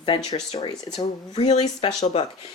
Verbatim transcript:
Venture Stories. It's a really special book.